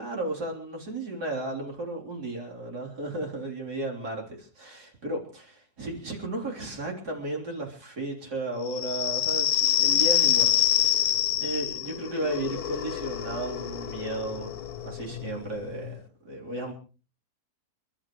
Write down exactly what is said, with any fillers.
Claro, o sea, no sé ni si una edad, a lo mejor un día, ¿verdad? Yo me diga martes. Pero si, si conozco exactamente la fecha ahora, ¿sabes? El día de mi muerte. Eh, yo creo que va a vivir condicionado, con un miedo, así siempre, de, de voy a